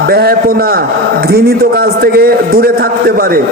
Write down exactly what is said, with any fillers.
বেহায়াপনা, ঘৃণিত কাজ থেকে দূরে থাকতে পারে।